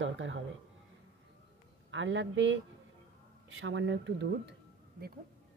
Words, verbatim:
দরকার হবে। আর লাগবে সামান্য একটু দুধ, দেখুন